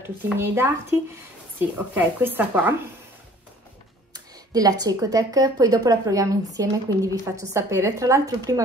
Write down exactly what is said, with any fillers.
tutti i miei dati. Sì, ok, questa qua della Ceicotech, poi dopo la proviamo insieme, quindi vi faccio sapere. Tra l'altro prima